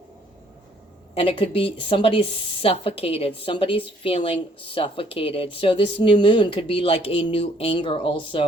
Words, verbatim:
And it could be somebody's suffocated. Somebody's feeling suffocated. So this new moon could be like a new anger also.